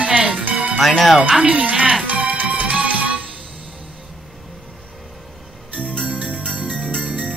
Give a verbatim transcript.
head. I know. I'm doing that.